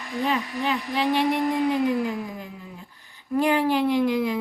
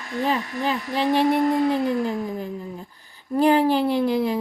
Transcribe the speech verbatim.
Nie, nie, nie, nie, nie, nie, nie, nie, nie, nie, nie, nie, nie, nie, nie, nie, nie.